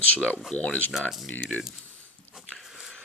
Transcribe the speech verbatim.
so that one is not needed.